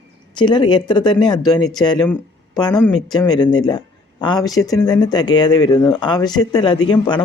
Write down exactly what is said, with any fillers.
ചിലർ എത്ര തന്നെ അധ്വാനിച്ചാലും പണം മിച്ചം വരുന്നില്ല. ആവശ്യത്തിന് തന്നെ തികയാതെ വരുന്നു. ആവശ്യത്തിലധികം പണം